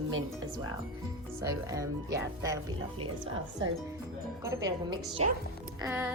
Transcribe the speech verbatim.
mint as well. So um, yeah, they'll be lovely as well. So I've got a bit of a mixture. And